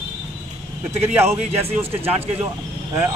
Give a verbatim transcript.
प्रतिक्रिया होगी, जैसे उसके जांच के जो